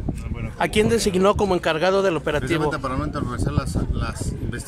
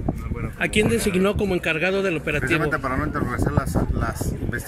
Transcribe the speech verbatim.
¿A quién designó como encargado del operativo? Precisamente para no entorpecer las, las investigaciones.